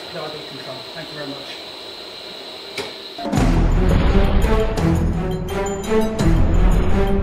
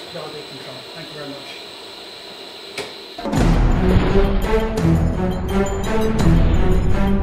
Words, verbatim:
No, I do concur. Thank you very much.